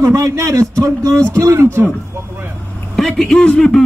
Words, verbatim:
right now that's toting guns killing each other. That could easily be